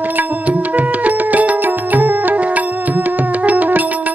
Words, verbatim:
(no speech)